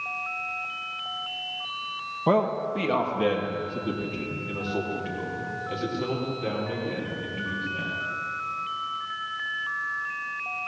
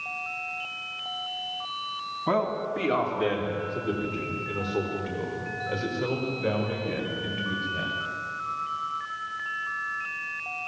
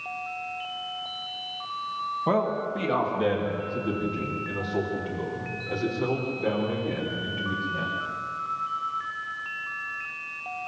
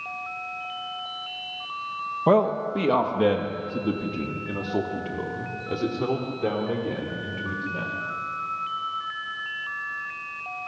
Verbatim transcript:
Well, be off then, said the pigeon in a sulky tone, as it settled down again into its nest.